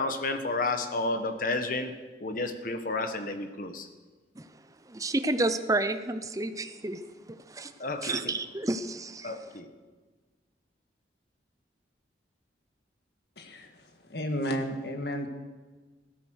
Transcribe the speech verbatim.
announcement for us, or Doctor Ezrin will just pray for us and then we close? She can just pray. I'm sleepy. Okay. Okay. Amen. Amen.